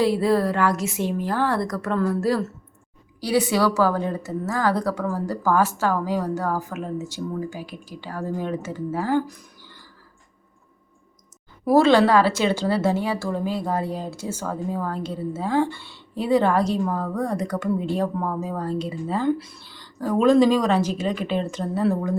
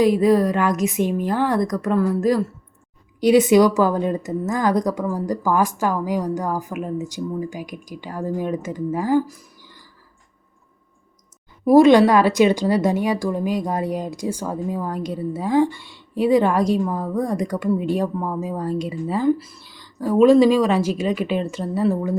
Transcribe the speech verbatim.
இது ராகி சேமியா, அதுக்கப்புறம் வந்து இது சிவப்பு அவல் எடுத்திருந்தேன். அதுக்கப்புறம் வந்து பாஸ்தாவுமே வந்து ஆஃபரில் இருந்துச்சு, மூணு பேக்கெட் கிட்ட அதுவுமே எடுத்திருந்தேன். ஊரில் வந்து அரைச்சி எடுத்துருந்தேன். தனியாத்தூளுமே காலியாகிடுச்சு, ஸோ அதுவுமே வாங்கியிருந்தேன். இது ராகி மாவு, அதுக்கப்புறம் இடியாப்பு மாவுமே வாங்கியிருந்தேன். உளுந்துமே ஒரு அஞ்சு கிலோ கிட்ட எடுத்துருந்தேன். அந்த உளுந்து